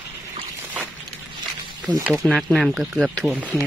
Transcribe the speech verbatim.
ฝนตกหนักน้ำก็เกือบท่วมเฮ็ด